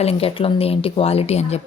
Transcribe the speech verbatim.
ఇంకెట్లుంది ఏంటి క్వాలిటీ అని చెప్పి